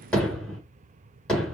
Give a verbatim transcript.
(no speech)